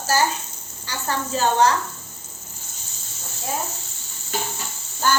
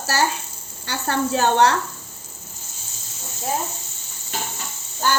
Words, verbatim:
teh asam jawa. Oke.